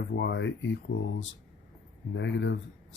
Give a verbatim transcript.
y equals negative